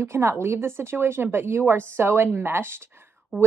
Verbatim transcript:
you cannot leave the situation, but you are so enmeshed with